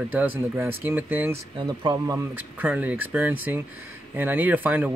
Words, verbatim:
it does in the grand scheme of things and the problem I'm ex currently experiencing, and I need to find a